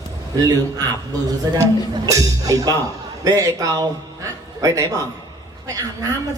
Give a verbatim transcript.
ลืมอาบมือซะได้ไอ้บ้าเน่ไอ้เกาไปไหนมาไปอาบน้ำมา